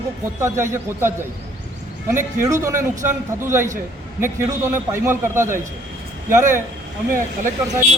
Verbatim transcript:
ખોદતા જ જાય છે ખોદતા જ જાય છે અને ખેડૂતોને નુકસાન થતું જાય છે ને ખેડૂતોને પાયમાલ કરતા જાય છે. ત્યારે અમે કલેક્ટર સાહેબને